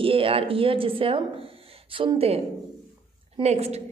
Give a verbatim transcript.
A R year जिसे हम सुनते हैं। नेक्स्ट